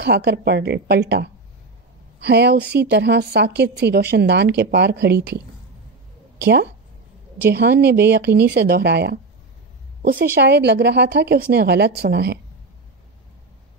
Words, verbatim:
खाकर पलटा। हया उसी तरह साकित सी रोशनदान के पार खड़ी थी। क्या? जेहान ने बेयकीनी से दोहराया। उसे शायद लग रहा था कि उसने गलत सुना है।